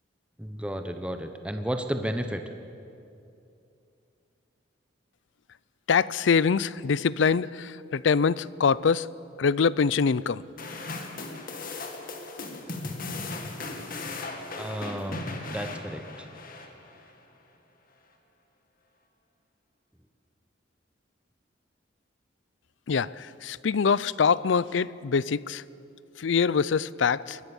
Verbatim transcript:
Got it, got it. And what's the benefit? Tax savings, disciplined retirement corpus, regular pension income. Um, that's correct. Yeah. Speaking of stock market basics, fear versus facts.